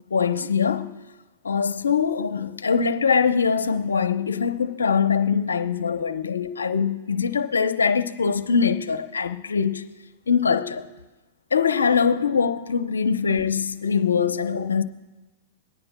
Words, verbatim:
points here. Uh, so um, I would like to add here some point. If I could travel back in time for one day, I would visit a place that is close to nature and rich in culture. I would have loved to walk through green fields, rivers, and open